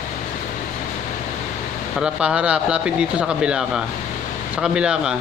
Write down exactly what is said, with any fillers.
Harap-harap, lapit dito sa kabila ka. Sa kabila ka.